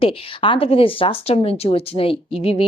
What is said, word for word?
ఆంధ్రప్రదేశ్ రాష్ట్రం నుంచి వచ్చిన ఇవి